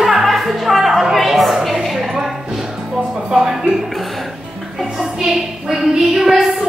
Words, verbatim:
My vagina on me. What's my phone? It's just get, we can get you a